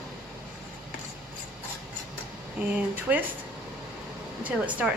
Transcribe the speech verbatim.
and twist until it starts